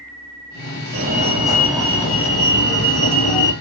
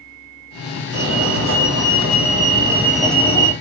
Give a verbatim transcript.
(no speech)